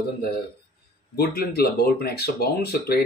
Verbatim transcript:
அந்த குட்லண்டில் பவுல் பண்ணி extra பவுன்ஸை create